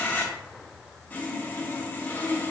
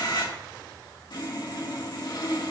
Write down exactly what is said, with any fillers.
(no speech)